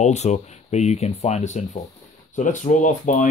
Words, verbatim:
also where you can find this info. So let's roll off by